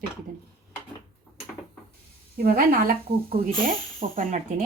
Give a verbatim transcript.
ಇಟ್ಟಿದ್ದೀನಿ. ಇವಾಗ ನಾಲ್ಕು ಕೂಗಿದೆ, ಓಪನ್ ಮಾಡ್ತೀನಿ.